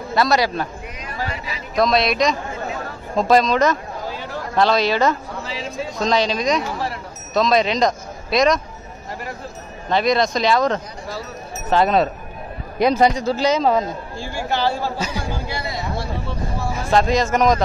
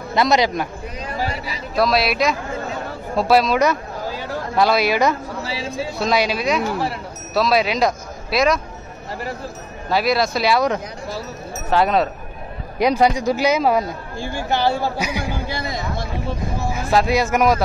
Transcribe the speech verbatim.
Number చెప్పనా? తొంభై ఒకటి ముప్పై మూడు నలభై ఏడు సున్నా ఎనిమిది తొంభై రెండు. పేరు నబీ రసూల్. ఎవరు? సాగనూరు. ఏం సంచి దుడ్లే అవన్నీ సర్ది చేసుకుని పోతాం.